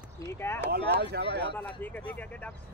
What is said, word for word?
ठीक है, बहुत ठीक है, ठीक है, ठीक है।